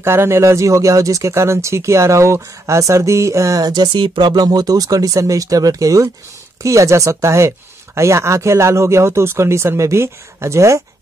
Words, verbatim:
कारण एलर्जी हो गया हो, जिसके कारण छींके आ रहा हो, सर्दी जैसी प्रॉब्लम हो, तो उस कंडीशन में इस टेबलेट का यूज किया जा सकता है। या आंखें लाल हो गया हो तो उस कंडीशन में भी जो है